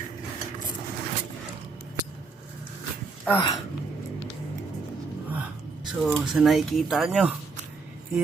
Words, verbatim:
Ah. So, sa nakikita nyo,